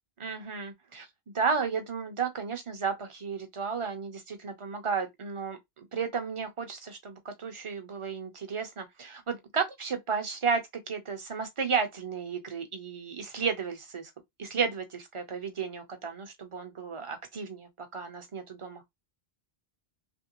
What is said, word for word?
Мгм. Да, я думаю, да, конечно, запахи и ритуалы, они действительно помогают, но при этом мне хочется, чтобы коту еще и было и интересно. Вот как вообще поощрять какие-то самостоятельные игры и исследовательск исследовательское поведение у кота, ну, чтобы он был активнее, пока нас нету дома?